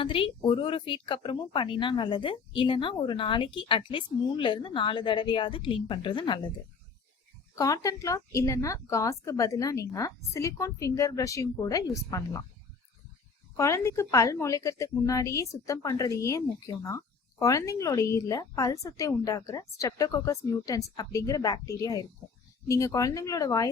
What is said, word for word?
மாதிரி ஒரு ஒரு ஃபீட்க்கு அப்புறமும் பண்ணினா நல்லது. இல்லைன்னா ஒரு நாளைக்கு அட்லீஸ்ட் மூணுல இருந்து நாலு தடவையாவது கிளீன் பண்றது நல்லது. காட்டன் கிளாத் இல்லைன்னா காஸ்க்கு பதிலாக நீங்க சிலிகான் ஃபிங்கர் ப்ரஷையும் கூட யூஸ் பண்ணலாம். குழந்தைக்கு பல் முளைக்கிறதுக்கு முன்னாடியே சுத்தம் பண்றது ஏன் முக்கியம்னா, குழந்தைங்களோட ஈர்ல பல் சொத்தை உண்டாக்குற ஸ்ட்ரெப்டோகோக்கஸ் மியூட்டன்ஸ் அப்படிங்கிற பாக்டீரியா இருக்கும். நீங்க குழந்தைங்களோட வாய்